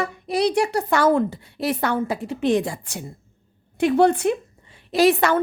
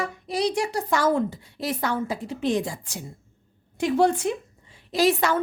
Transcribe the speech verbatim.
এই যে একটা সাউন্ড, এই সাউন্ডটা কিন্তু পেয়ে যাচ্ছেন। ঠিক বলছি? এই সাউন্ড